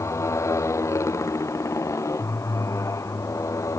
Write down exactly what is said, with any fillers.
(no speech)